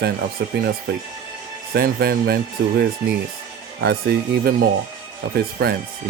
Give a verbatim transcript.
than of Sabrina's fate. San Van went to his knees. I see even more of his friends